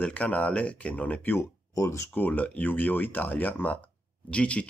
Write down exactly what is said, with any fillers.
del canale, che non è più Old School Yu-Gi-Oh! Italia, ma G C